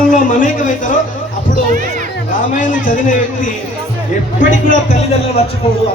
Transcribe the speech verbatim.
మమేకమవుతారో అప్పుడు రామాయణం చదివిన వ్యక్తి ఎప్పటికి కూడా తల్లిదండ్రులు మర్చిపోడు.